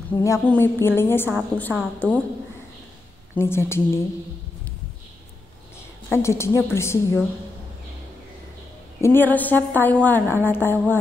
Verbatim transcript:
Ini aku mau pilihnya satu-satu. Ini jadi ini kan jadinya bersih ya. Ini resep Taiwan, ala Taiwan.